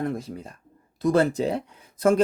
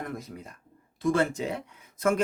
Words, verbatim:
하는 것입니다. 두 번째, 성경